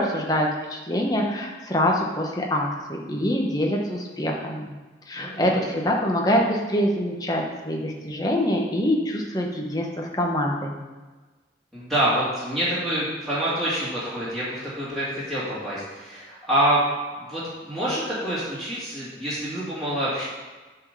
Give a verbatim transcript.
обсуждают впечатления сразу после акции и делятся успехами. Это всегда помогает быстрее замечать свои достижения и чувствовать единство с командой. Да, вот мне такой формат очень подходит, я бы в такой проект хотел попасть. А вот может такое случиться, если группа мало